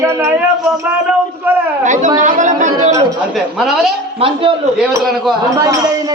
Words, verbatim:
అంతే మనవరే మంచి వాళ్ళు దేవతలు అనుకో.